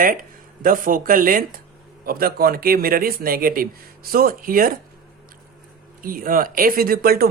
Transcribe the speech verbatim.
that the focal length of the concave mirror is negative. So here uh, f is equal to